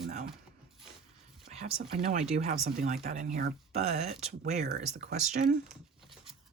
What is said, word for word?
though. I have some, I know I do have something like that in here, but where is the question?